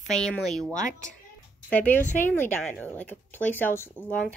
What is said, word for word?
Family what? Said it was Family Diner, like a place I was a long time